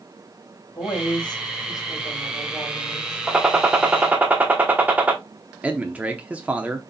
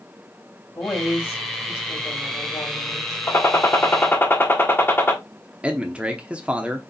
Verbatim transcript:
Hon är Liz. Edmund Drake, his father,